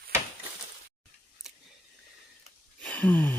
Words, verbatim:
Hmm.